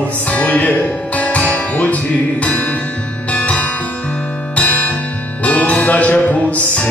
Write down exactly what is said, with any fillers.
своє воді, удача пусть